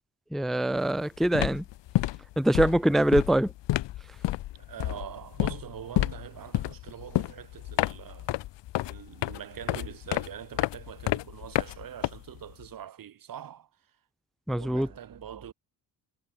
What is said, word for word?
يا كده يعني. انت شايف ممكن نعمل ايه طيب؟ آه، بص هو انت هيبقى عندك مشكله برضه في حته ال- المكان دي بالذات، يعني انت محتاج مكان يكون واسع شويه عشان تقدر تزرع فيه، صح؟ مظبوط. ومحتاج برضه